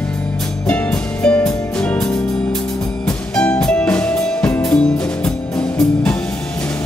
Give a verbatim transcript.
(no speech)